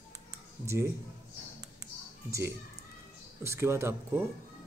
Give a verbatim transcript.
जे जे। उसके बाद आपको